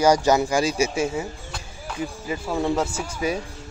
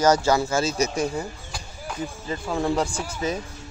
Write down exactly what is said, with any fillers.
आज जानकारी देते हैं कि प्लेटफॉर्म नंबर सिक्स पे